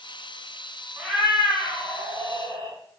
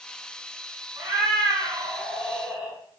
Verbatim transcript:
(no speech)